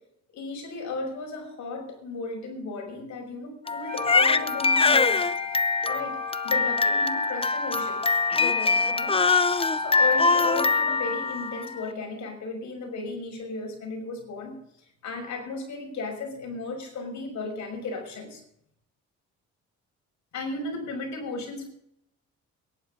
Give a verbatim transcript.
Initially, Earth was a hot, molten body that you know cooled over the billion years, right? Developing into crust and oceans later on. So early Earth had a very intense volcanic activity in the very initial years when it was born, and atmospheric gases emerged from the volcanic eruptions. And you know the primitive oceans